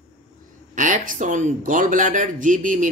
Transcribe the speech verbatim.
Acts on gallbladder, G B